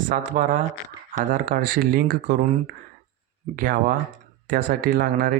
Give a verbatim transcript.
सातबारा आधार कार्डशी लिंक करून घ्यावा. त्यासाठी लागणारे